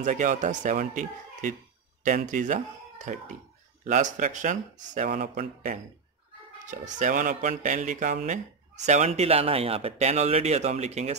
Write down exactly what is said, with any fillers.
ज़ा क्या होता है सेवेंटी, थ्री टेन थ्री ज़ा thirty. Last fraction seven upon ten. चलो सेवन अपन टेन लिखा हमने, सेवेंटी लाना है यहाँ पे, टेन ऑलरेडी है तो हम लिखेंगे